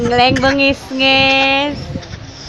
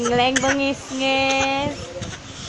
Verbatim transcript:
Ngeleng bengis nges.